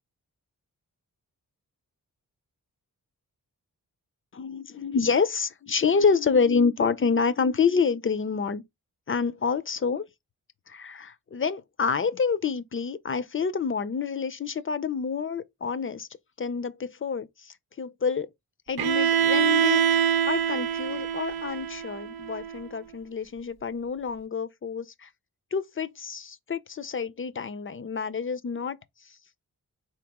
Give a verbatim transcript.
Yes, change is the very important. I completely agree, Mod. And also, when I think deeply, I feel the modern relationship are the more honest than the before. People admit when they are confused or unsure. Boyfriend girlfriend relationship are no longer forced to fit s- fit society timeline. Marriage is not